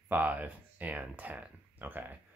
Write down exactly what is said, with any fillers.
five, and ten. Okay.